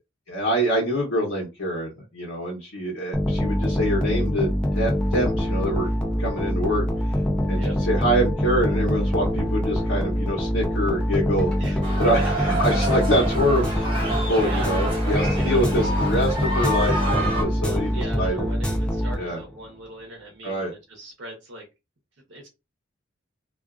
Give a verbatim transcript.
And I I knew a girl named Karen, you know, and she, uh, she would just say her name to temp temps, you know, that were coming into work, and Yep. she'd say, "Hi, I'm Karen," and every once in a while, people would just kind of, you know, snicker or giggle, but I I was like, "That's horrible," you know, she has to deal with this the rest of her life, you know, so you Yeah, decide when it when it started yeah. out one little internet meme and Right. it just spreads like, t it's